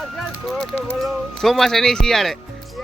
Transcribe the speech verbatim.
ચોમાસે નહીં, શિયાળે.